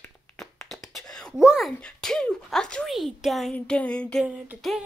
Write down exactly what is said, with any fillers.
One, two, a three. Dun, dun, dun, dun, dun.